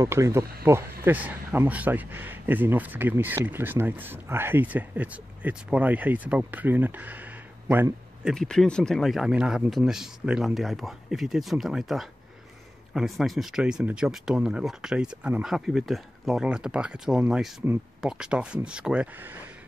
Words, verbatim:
Cleaned up, but this, I must say, is enough to give me sleepless nights. I hate it. It's it's what I hate about pruning. When if you prune something like, I mean, I haven't done this Leylandii, but if you did something like that and it's nice and straight and the job's done and it looks great and I'm happy with the laurel at the back, it's all nice and boxed off and square,